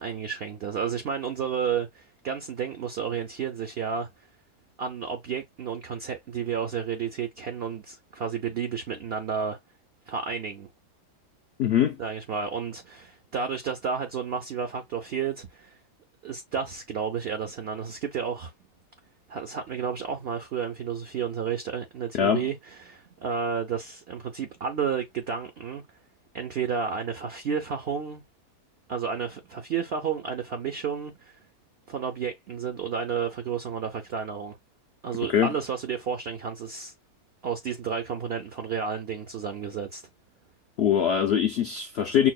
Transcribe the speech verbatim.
eingeschränkt ist. Also ich meine, unsere ganzen Denkmuster orientieren sich ja an Objekten und Konzepten, die wir aus der Realität kennen und quasi beliebig miteinander vereinigen, mhm. sage ich mal. Und dadurch, dass da halt so ein massiver Faktor fehlt, ist das, glaube ich, eher das Hindernis. Es gibt ja auch, das hatten wir, glaube ich, auch mal früher im Philosophieunterricht in der Theorie, ja. äh, dass im Prinzip alle Gedanken entweder eine Vervielfachung, also eine Vervielfachung, eine Vermischung von Objekten sind oder eine Vergrößerung oder Verkleinerung. Also okay. alles, was du dir vorstellen kannst, ist aus diesen drei Komponenten von realen Dingen zusammengesetzt. Oh, also ich, ich verstehe die